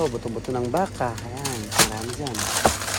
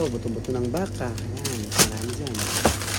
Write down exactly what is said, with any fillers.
Buto-buto ng baka. Ayan, marami dyan.